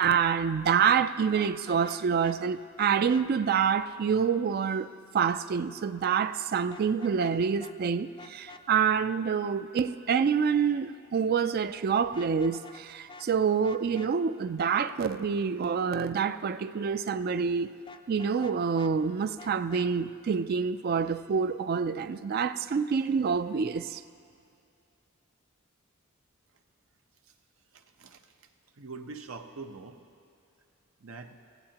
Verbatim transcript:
and that even exhausts yours, and adding to that you were fasting, so that's something hilarious thing. And uh, if anyone was at your place, so you know that could be uh, that particular somebody, you know uh, must have been thinking for the food all the time, so that's completely obvious. You would be shocked to know that